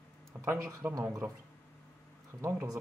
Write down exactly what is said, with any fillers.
a także chronograf. Chronograf